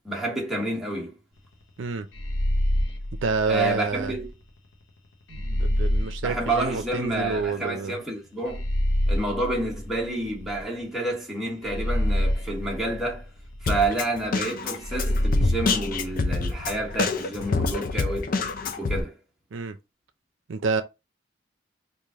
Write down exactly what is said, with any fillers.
بحب التمرين قوي. امم انت أه بحب ب- ب- مشترك في بحب اروح جيم الجيم وبتنزل آه، خمس و... ايام في الاسبوع. الموضوع بالنسبه لي بقالي ثلاث سنين تقريبا آه، في المجال ده. فلا انا بقيت اوبسيست بالجيم والحياه بتاعت الجيم والورك اوت وكده. امم انت